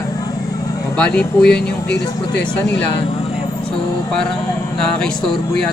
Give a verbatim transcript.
Bali po yan yung keyless protesta nila. So parang nakaka-istorbo yata